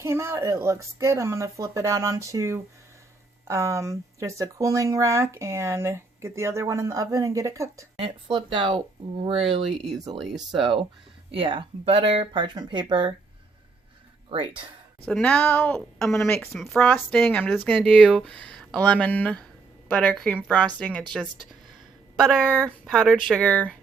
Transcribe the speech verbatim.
came out. It looks good. I'm going to flip it out onto um, just a cooling rack and get the other one in the oven and get it cooked. It flipped out really easily. So yeah, butter, parchment paper, great. So now I'm going to make some frosting. I'm just going to do a lemon buttercream frosting. It's just butter, powdered sugar,